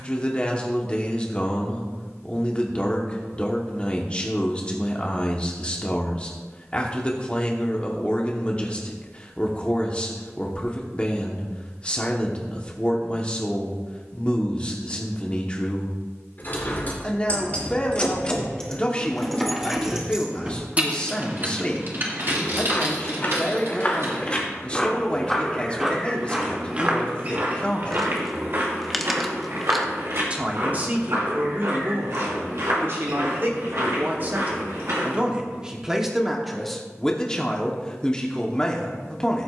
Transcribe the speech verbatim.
After the dazzle of day is gone, only the dark, dark night shows to my eyes the stars. After the clangor of organ majestic, or chorus, or perfect band, silent athwart my soul, moves the symphony true. And now farewell. And off she went back to the field mouse, who was sound asleep. And then she was very, very hungry, and stole away to the place where the hen was kept in the thick carpet. Tiny and seeking for a really warm one, which she lined thickly with white satin, and on it she placed the mattress with the child, whom she called Maya, upon it.